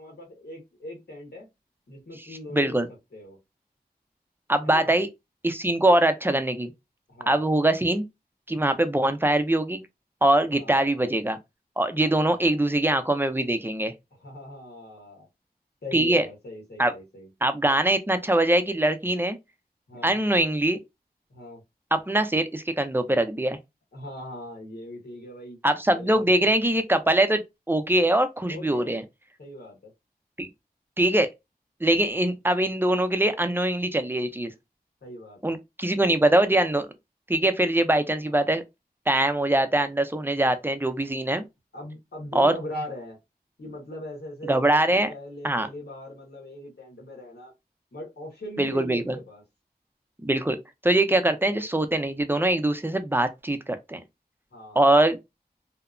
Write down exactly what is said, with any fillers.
हमारे पास एक एक टेंट है जिसमें तीन बंदे सो बिल्कुल। सकते हो। अब ठीक बात है। आई इस सीन को और अच्छा करने की। अब हाँ होगा सीन कि वहां पे बॉन फायर भी होगी और गिटार हाँ भी बजेगा, और ये दोनों एक दूसरे की आंखों में भी देखेंगे। हाँ। सही ठीक है। है, सही सही अब सही सही। अब गाना इतना अच्छा बजा है कि लड़की ने हाँ अननोइंगली हाँ अपना सिर इसके कंधों पे रख दिया है। हाँ हाँ, ये भी ठीक है भाई। अब सब लोग देख रहे हैं कि ये कपल है, तो ओके है और खुश भी हो ओके रहे है, हैं। सही बात है। ठी- ठीक है। लेकिन इन अब इन दोनों के लिए अननोइंगली चल रही है ये चीज। सही बात है। उन किसी को नहीं पता हो, ये अननो ठीक है। फिर ये बाई चांस की बात है, टाइम हो जाता है, अंदर सोने जाते हैं, जो भी सीन है। अब अब दोनों और घबरा रहे हैं कि मतलब ऐसे ऐसे घबरा रहे हैं। पहले हाँ पहली बार मतलब एक ही टेंट में रहना, बट ऑप्शन भी बिल्कुल नहीं है उनके बिल्कुल पास। बिल्कुल। तो ये क्या करते हैं, जो सोते नहीं, ये दोनों एक दूसरे से बातचीत करते हैं। हाँ और